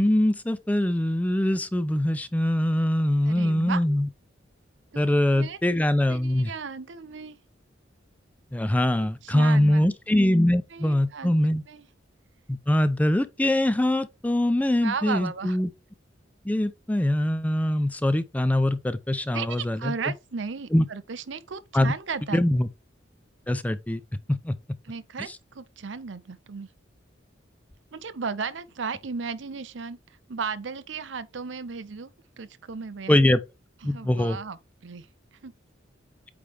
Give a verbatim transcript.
हमसफर सुबह अरे वाह! शाम. तर अ, तुम्हे ते गाणं तेरी म्हणजे याद में हां, छान खामोशी वाटलं. में बातों में, बादल के हाथों में वाह, वाह, वाह, वाह! भेजूँ ये पैام. सॉरी कानावर कर्कश नाही, नाही. आवाज आला तर खरंच नाही. कर्कश नाही. खूप माझं छान गाता. प्रेम होतं त्यासाठी. नाही, खरंच खूप छान गाता तुम्ही. म्हणजे बघा ना, काय इमॅजिनेशन. बादल के हाथों में भेज दूँ तुझको मैं तो बयां. ये हो, हो. बापरे!